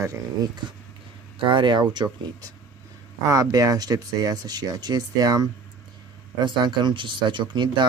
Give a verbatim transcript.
are nimic, care au ciocnit. Abia aștept să iasă și acestea. Ăsta încă nu s-a ciocnit, dar